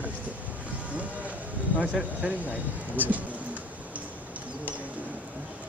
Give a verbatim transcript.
ಸರಿ ಸರಿ ಆಯ್ತು.